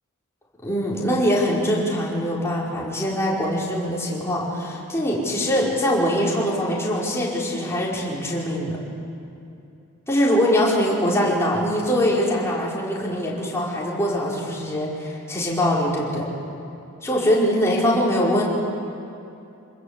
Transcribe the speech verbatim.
嗯，那也很正常，你没有办法。你现在国内是这么个情况，但你其实，在文艺创作方面，这种限制其实还是挺致命的。但是如果你要从一个国家领导，你作为一个家长来说，你肯定也不希望孩子过早的接触这些血腥暴力，对不对？所以我觉得你哪一方都没有问。